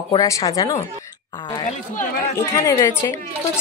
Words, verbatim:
পকোড়া সাজানো, আর এখানে রয়েছে